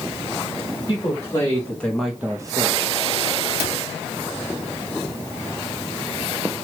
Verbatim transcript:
People played that they might not think.